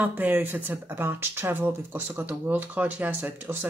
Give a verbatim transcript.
out there if it's about travel. We've also got the world card here, so it also